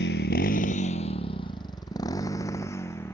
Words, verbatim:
(no speech)